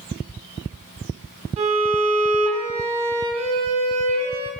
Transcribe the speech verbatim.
(no speech)